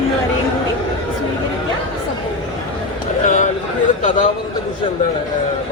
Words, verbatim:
ഇന്നുവരെയും കൂടി സ്വീകരിക്കാൻ സപ്പോർട്ട്. കഥാപാത്രത്തെ കുറിച്ച് എന്താണ്